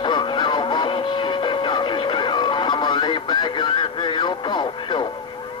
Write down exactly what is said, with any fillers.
Personnel, I'm gonna lay back and listen to your talk show.